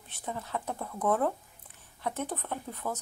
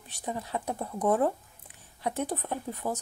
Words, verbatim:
بيشتغل حتى بحجارة. حطيته في قلب الفازة